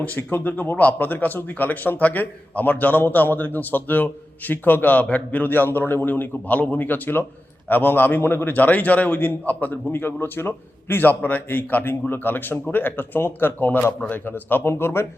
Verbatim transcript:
শিক্ষকদেরকে বলবো আপনাদের কাছে যদি কালেকশন থাকে, আমার জানা মতে আমাদের একজন শ্রদ্ধেয় শিক্ষক ভ্যাট বিরোধী আন্দোলনে উনি উনি খুব ভালো ভূমিকা ছিল, এবং আমি মনে করি যারাই যারাই ওই দিন আপনাদের ভূমিকাগুলো ছিল প্লিজ আপনারা এই কাটিংগুলো কালেকশন করে একটা চমৎকার কর্নার আপনারা এখানে স্থাপন করবেন।